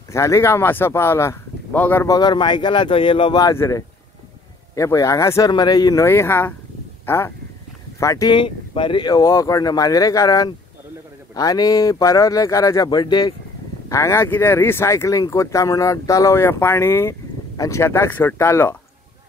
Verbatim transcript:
Saligama Paula, Bogger Bogger Michael to Yellow Bazre. Epo Yangasur Mare, you know, ha, ah, Fati, walk on the Madre Karan, Ani Parole Karaja birthday, Anga Kida recycling Kotamana, Talo Yapani, and Chatak Sotalo.